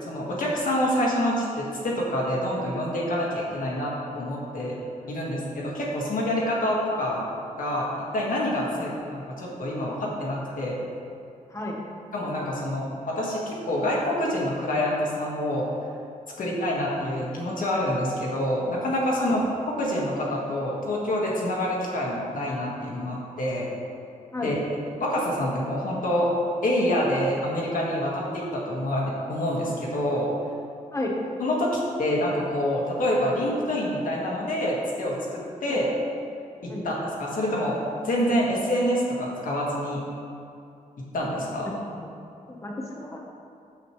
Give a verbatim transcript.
そのお客さんを最初のうちってつてとかでどんどん呼んでいかなきゃいけないなって思っているんですけど、結構そのやり方とかが一体何が正解なのかちょっと今分かってなくて。しかもなんかその、私結構外国人のクライアントさんを作りたいなっていう気持ちはあるんですけど、なかなかその外国人の方と東京で繋がる機会もないなっていうのもあって、はい。で、若狭さんってもうほんと、エイヤーでアメリカに渡っていったと思われ思うんですけど、はい。その時ってなんかこう、例えばリンクドインみたいなのでつてを作って行っはい。たんですか？それとも全然 エスエヌエス とか使わずに行ったんですか？私の場